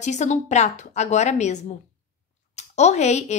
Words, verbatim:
batista num prato, agora mesmo. O rei